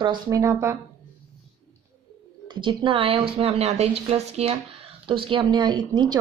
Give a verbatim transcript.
cross में नापा, तो जितना आया उसमें हमने आधा इंच प्लस किया, तो उसकी हमने इतनी